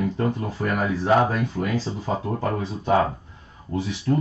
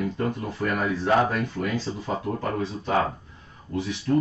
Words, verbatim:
No entanto, não foi analisada a influência do fator para o resultado. Os estudos